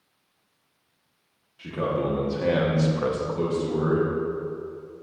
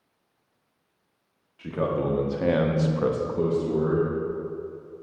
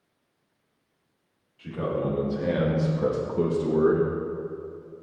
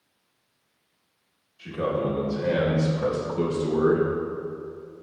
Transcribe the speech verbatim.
She caught the woman's hands pressed close to her.